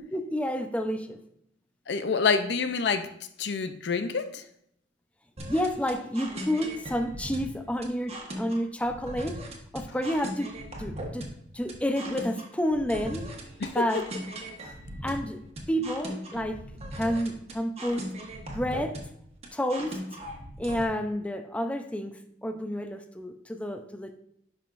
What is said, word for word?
Yeah, it's delicious. Uh, Like, do you mean like t- to drink it? Yes, like you put some cheese on your on your chocolate. Of course, you have to to, to, to eat it with a spoon then, but and people like can can put bread, toast, and uh, other things or buñuelos to to the to the